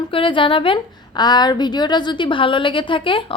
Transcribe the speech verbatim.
করে জানাবেন। আর ভিডিওটা যদি ভালো লেগে থাকে